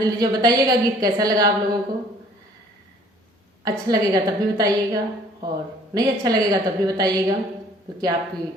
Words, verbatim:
लीजिए, बताइएगा गीत कैसा लगा आप लोगों को। अच्छा लगेगा तब भी बताइएगा और नहीं अच्छा लगेगा तब भी बताइएगा, क्योंकि आपकी